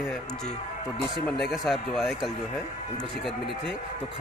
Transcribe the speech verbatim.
है जी। तो डीसी मनरेगा साहब जो आए कल जो है, उनको शिकायत मिली थी तो